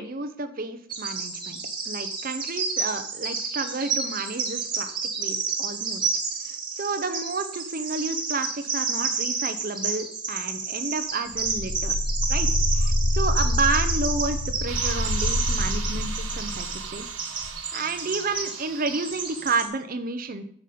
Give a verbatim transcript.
reduce the waste management. Like countries uh, like struggle to manage this plastic waste almost. So the most single use plastics are not recyclable and end up as a litter, right? So a ban lowers the pressure on waste management systems, I could say. And even in reducing the carbon emission,